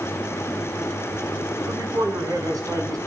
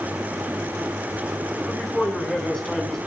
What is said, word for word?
Before your head,